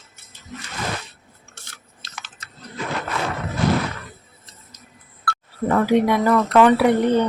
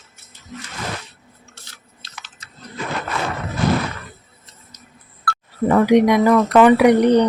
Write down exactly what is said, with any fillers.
ನೋಡ್ರಿ ನಾನು ಕೌಂಟ್ರಲ್ಲಿ